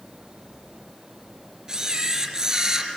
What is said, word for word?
(no speech)